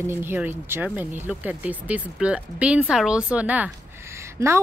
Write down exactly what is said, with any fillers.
Here in Germany, look at this. These beans are also na. Now